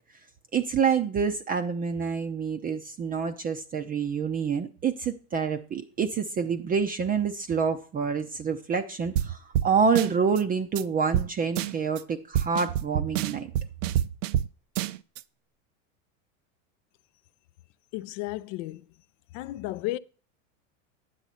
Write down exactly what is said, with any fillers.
It's like this alumni meet is not just a reunion, it's a therapy, it's a celebration, and it's laughter, it's reflection, all rolled into one chain chaotic, heartwarming night. Exactly. And the way